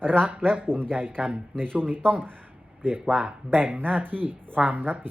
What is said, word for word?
รักและห่วงใยกันในช่วงนี้ต้องเรียกว่าแบ่งหน้าที่ความรับผิด